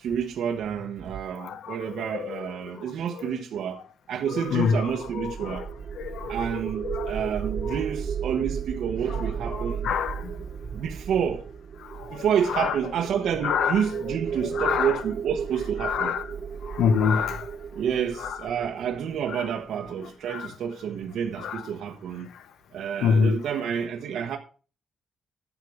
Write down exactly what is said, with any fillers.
spiritual than uh, whatever. Uh, it's more spiritual. I could say dreams are more spiritual, and um, dreams always speak on what will happen before before it happens, and sometimes we use dream to stop what we, what's supposed to happen. Mm-hmm. Yes, I, I do know about that part of trying to stop some event that's supposed to happen. Uh, there's a Mm-hmm. time I, I think I had